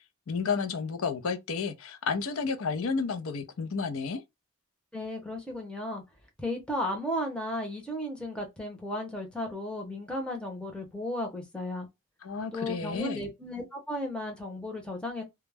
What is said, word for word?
민감한 정보가 오갈 때 안전하게 관리하는 방법이 궁금하네. 네, 그러시군요. 데이터 암호화나 이중인증 같은 보안 절차로 민감한 정보를 보호하고 있어요. 아, 또 병원 그래. 내부의 서버에만 정보를 저장해